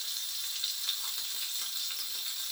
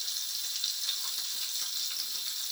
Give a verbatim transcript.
(no speech)